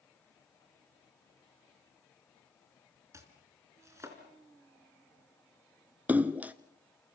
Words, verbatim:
(no speech)